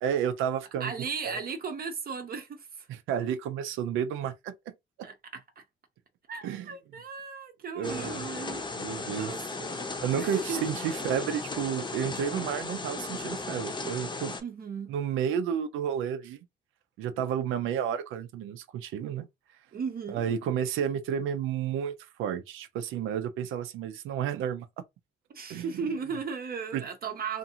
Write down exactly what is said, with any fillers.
É, eu estava ficando com Ali ali fome. começou a doença. Ali começou, no meio do mar. Ai, que Ai, horror. meu Deus. Eu nunca senti febre, tipo, eu entrei no mar e não estava sentindo febre. Eu, tipo, Uhum. no meio do do rolê ali, já estava uma meia hora, quarenta minutos contigo, né. Uhum. Aí comecei a me tremer muito forte, tipo assim, mas eu pensava assim: "Mas isso não é normal". Por Eu tô mal.